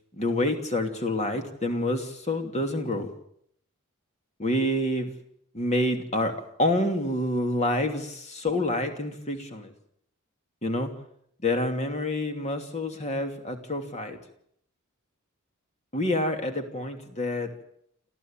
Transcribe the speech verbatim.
The weights are too light, the muscle doesn't grow. We've made our own lives so light and frictionless, you know, that our memory muscles have atrophied. We are at the point that